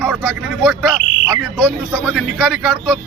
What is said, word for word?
टाकलेली गोष्ट आम्ही दोन दिवसामध्ये निकाली काढतो.